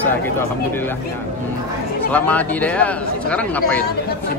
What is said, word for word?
Gitu, alhamdulillahnya. Hmm. Selama di D A sekarang ngapain?